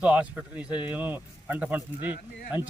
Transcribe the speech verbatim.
ఆశ పెట్టుకుని ఏమో పంట పండుతుంది మంచి